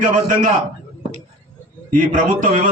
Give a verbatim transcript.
బద్దంగా ఈ ప్రభుత్వ వ్యవస్థ